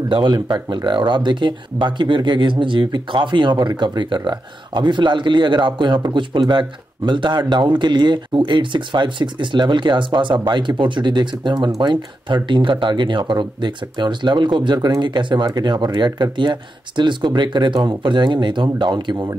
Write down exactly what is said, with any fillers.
Double impact मिल रहा है। और आप देखें बाकी पेयर के अगेंस्ट में जीबीपी काफी यहाँ पर रिकवरी कर रहा है। अभी फिलहाल के लिए अगर आपको यहाँ पर कुछ पुल बैक मिलता है डाउन के लिए to eight six five six इस लेवल के आसपास आप बाई की अपॉर्चुनिटी देख सकते हैं। वन पॉइंट वन थ्री का टारगेट यहाँ पर देख सकते हैं और इस लेवल को ऑब्जर्व करेंगे कैसे मार्केट यहाँ पर रिएक्ट करती है। स्टिल इसको ब्रेक करे तो हम ऊपर जाएंगे, नहीं तो हम डाउन की मूवमेंट